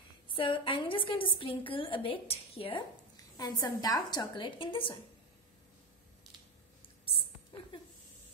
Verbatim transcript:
So I'm just going to sprinkle a bit here and some dark chocolate in this one.